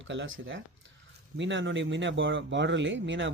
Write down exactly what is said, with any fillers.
Colours ಇದೆ. ಮೀನಾ ನೋಡಿ, ಮೀನಾ ಬಾರ್ಡ್ರಲ್ಲಿ ಮೀನಾ